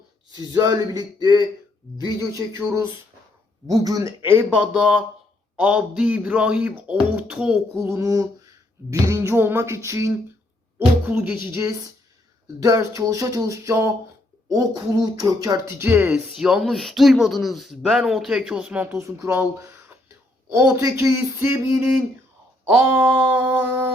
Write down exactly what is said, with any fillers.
sizlerle birlikte video çekiyoruz. Bugün EBA'da Abdi İbrahim Ortaokulu'nu birinci olmak için okulu geçeceğiz. Ders çalışa çalışa okulu çökerteceğiz. Yanlış duymadınız. Ben O T K Osman Tosun Kural. O T K'yi sevmeyenin aa